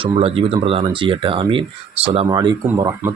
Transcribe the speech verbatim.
ുള്ള ജീവിതം പ്രദാനം ചെയ്യട്ടെ. ആമീൻ. അസ്സലാമു അലൈക്കും വറഹ്മത്തുള്ളാഹി